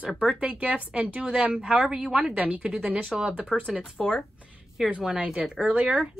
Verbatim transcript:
or birthday gifts and do them however you wanted them. You could do the initial of the person it's for. Here's one I did earlier.